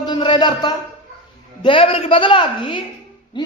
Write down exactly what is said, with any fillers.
ಇದರ್ಥ ದೇವರಿಗೆ ಬದಲಾಗಿ